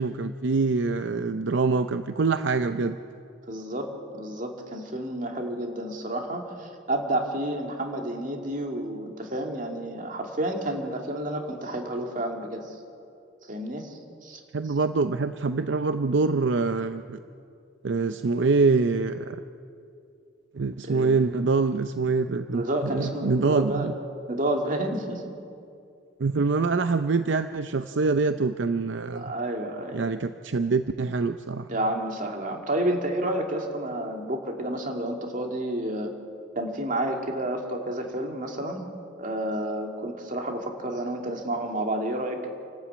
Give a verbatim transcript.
وكان في آه، دراما، وكان في كل حاجة بجد. بالظبط بالظبط، كان فيلم حلو جدا الصراحة. أبدع فيه محمد هنيدي، وأنت فاهم يعني حرفيا كان من الأفلام اللي أنا كنت حاببها له فعلا بجد. فاهمني؟ بحب برضه، بحب حبيت أوي برضه دور آه، آه، اسمه ايه، اسمه ايه، إيه، نضال، اسمه ايه ده ده- نضال، كان اسمه نضال نضال. بقى. نضال باين. المهم انا حبيت يعني الشخصية ديت، وكان آه، أيوه أيوه. يعني كانت شدتني حلو بصراحة. يا عم سهل يا عم. طيب أنت إيه رأيك يا اسطى، ما بكرة كده مثلا لو أنت فاضي، كان في معايا كده يا اسطى كذا فيلم مثلا، آه كنت صراحة بفكر أنا وأنت نسمعهم مع بعض، إيه رأيك؟